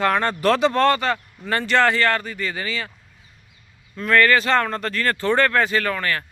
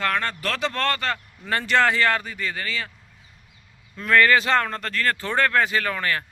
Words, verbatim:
ਖਾਣਾ। ਦੁੱਧ ਬਹੁਤ ਆ, ਉਣੰਜਾ ਹਜ਼ਾਰ ਦੀ ਦੇ ਦੇਣੀ ਆ ਮੇਰੇ ਹਿਸਾਬ ਨਾਲ। ਤਾਂ ਜਿਹਨੇ ਥੋੜੇ ਪੈਸੇ ਲਾਉਣੇ ਆ